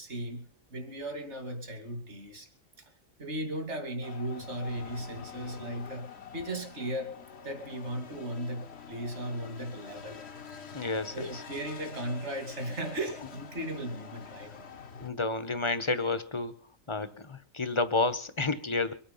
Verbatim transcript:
See, when we are in our childhood days, we don't have any rules or any censors. Like uh, we just clear that we want to won that place or won that level. Yes, So yes. clearing the contra, it's an incredible moment, right? The only mindset was to uh, kill the boss and clear the